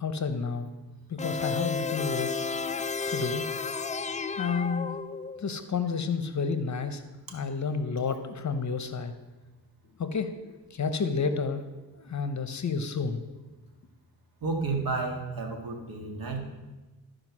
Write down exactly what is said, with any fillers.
outside now because I have a little work to do. And this conversation is very nice. I learned a lot from your side. Okay, catch you later and uh, see you soon. Okay, bye. Have a good day. Night.